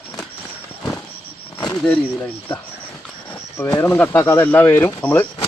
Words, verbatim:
ഇതേ രീതിയിലാണ് ഇട്ടാ. അപ്പോൾ വേരൊന്നും കട്ടാക്കാതെ എല്ലാ വേരും നമ്മൾ